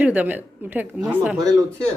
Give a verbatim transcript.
તમે મસાલો ભરેલું છે